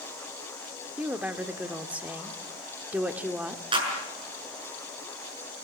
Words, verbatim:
You remember the good old saying, do what you want,